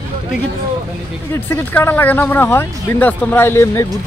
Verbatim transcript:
ticket ticket সিকিট কাটা লাগে না মনে হয়, বিন্দাস তোমরা আইলে এমনি ঘুরতে